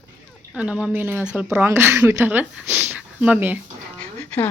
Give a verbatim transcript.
ನಮ್ಮ ಮಮ್ಮಿನ ಸ್ವಲ್ಪ wrong ಆಗಿಬಿಟ್ಟಾರ mummy